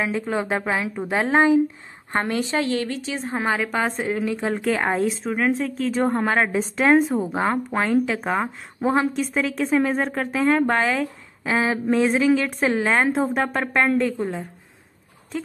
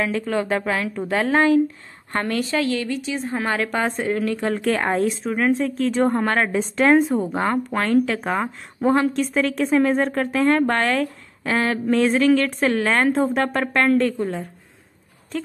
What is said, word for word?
perpendicular of the point to the line। हमेशा ये भी चीज हमारे पास निकल के आई स्टूडेंट से कि जो हमारा डिस्टेंस होगा पॉइंट का वो हम किस तरीके से मेजर करते हैं, by measuring its length of the perpendicular.